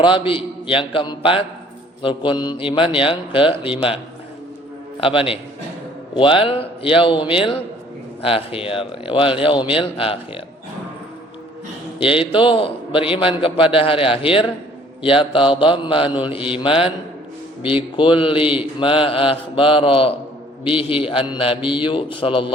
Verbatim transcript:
Rabi yang keempat, rukun iman yang kelima. Apa nih? Wal yaumil akhir. Wal yaumil akhir. Yaitu beriman kepada hari akhir, yatadammanul iman bi kulli ma akhbara bihi an-nabiyyu sallallahu